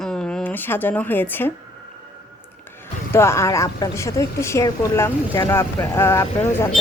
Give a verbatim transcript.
সাজানো হয়েছে। তো আর আপনাদের সাথেও একটু শেয়ার করলাম যেন আপনারাও জানতে